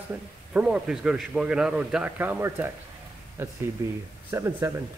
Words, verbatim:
For more, please go to sheboygan auto dot com or text. That's C B seven seven